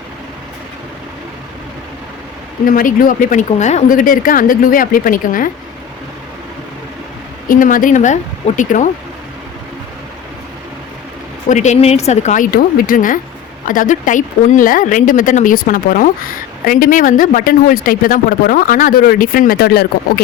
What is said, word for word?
இந்த மாதிரி clue apply பண்ணிக்கோங்க. உங்ககிட்ட இருக்க அந்த க்ளூவே அப்ளை பண்ணிக்கோங்க. இந்த மாதிரி நம்ம ஒட்டிக்கிறோம். ஒரு டென் மினிட்ஸ் அது காயிட்டும், விட்டுருங்க. அதாவது டைப் ஒன்னில் ரெண்டு மெத்தட் நம்ம யூஸ் பண்ண போகிறோம். ரெண்டுமே வந்து பட்டன் ஹோல்ஸ் டைப்பில் தான் போட போகிறோம். ஆனால் அது ஒரு டிஃப்ரெண்ட் மெத்தடில் இருக்கும். ஓகே.